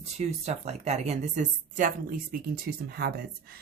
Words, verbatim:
to stuff like that. Again, this is definitely speaking to some habits.